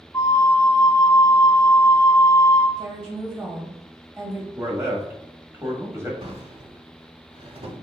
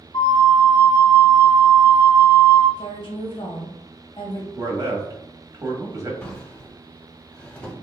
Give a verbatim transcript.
Carriage moved on, and the... Where left? Toward, what was that?